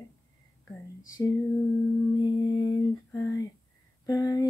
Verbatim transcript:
Consuming fire, burning